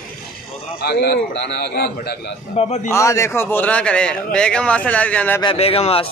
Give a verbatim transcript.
आ देखो बोतल करे बेगम वास्ते लग जाना पे बेगम वास्ते